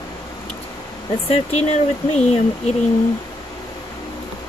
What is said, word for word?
Let's have dinner with me. I'm eating